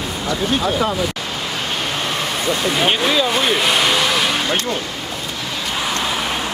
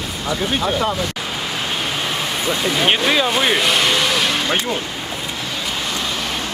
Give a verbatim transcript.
А, а там... Не ты, а вы. Майор.